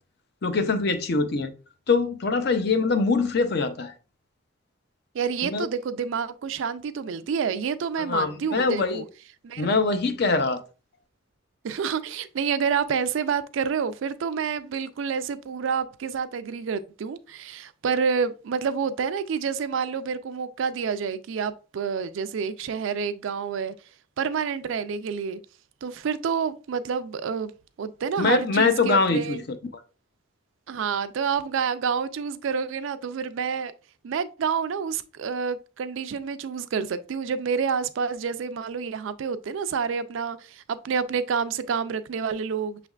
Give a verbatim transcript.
Locations भी अच्छी होती हैं, तो थोड़ा-सा ये मतलब मूड फ्रेश हो जाता है। यार ये मैं तो देखो दिमाग को शांति तो मिलती है, ये तो मैं हाँ, मानती मैं हूँ दिल वही को। मैं मैं वही कह रहा था। नहीं, अगर आप ऐसे बात कर रहे हो फिर तो मैं बिल्कुल ऐसे पूरा आपके साथ एग्री करती हूँ। पर मतलब वो होता है ना कि जैसे मान लो मेरे को मौका दिया जाए कि आप अ, जैसे एक शहर है एक गांव है परमानेंट रहने के लिए, तो फिर तो मतलब अ, होते हैं ना मैं हर मैं चीज़ तो के गाँव ही अपने। चूज़ करूँगा। हाँ, तो आप गा, गांव चूज करोगे ना, तो फिर मैं मैं गांव ना उस कंडीशन में चूज कर सकती हूँ जब मेरे आसपास जैसे मान लो यहाँ पे होते हैं ना सारे अपना अपने अपने काम से काम रखने वाले लोग,